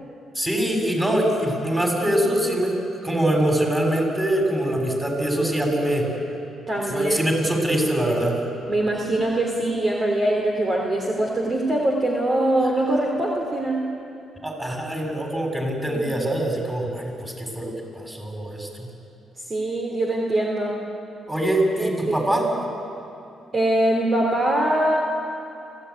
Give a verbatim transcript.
Sí, y no, y, y más que eso, sí me, como emocionalmente, como la amistad y eso sí a mí me, sí me También. puso triste, la verdad. Me imagino que sí, y en realidad yo creo que igual me hubiese puesto triste porque no, no corresponde al final. Ah, ay, no, como que no entendía, ¿sabes? Así como, bueno, pues qué fue lo que pasó o esto. Sí, yo te entiendo. Oye, Te ¿y tu entiendo. papá? Eh, mi papá